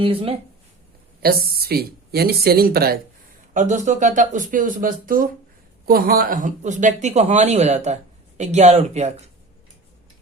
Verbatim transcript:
English में S P यानी selling price. और दोस्तों कहता उस पे उस वस्तु को हाँ उस व्यक्ति को हानि हो जाता है ग्यारह रुपया का।